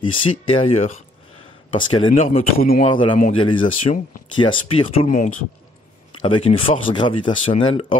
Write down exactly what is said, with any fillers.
ici et ailleurs. Parce qu'il y a l'énorme trou noir de la mondialisation qui aspire tout le monde, avec une force gravitationnelle